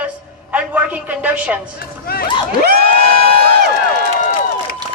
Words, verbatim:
and working conditions.